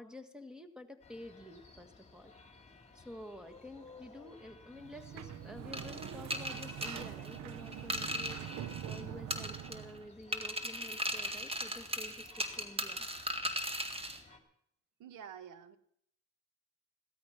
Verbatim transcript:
just a leave but a paid leave first of all. So I think we do, i mean let's just uh, we are going to talk about just India, right? We're not going to uh, US healthcare or maybe European healthcare, right? We're just going to stick to India. Yeah, yeah.